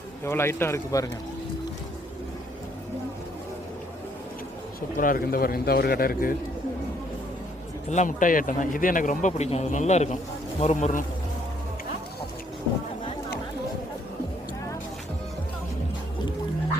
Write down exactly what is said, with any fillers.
எவ்வளோ ஐட்டம் இருக்குது பாருங்கள். சூப்பராக இருக்குது. இந்த பாருங்கள், இந்த ஒரு கடை இருக்குது. எல்லாம் மிட்டாய் ஐட்டம் தான். இது எனக்கு ரொம்ப பிடிக்கும். அது நல்லா இருக்கும், மொறு மொறுன்னு.